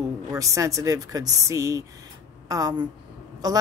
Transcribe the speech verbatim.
were sensitive could see. Um,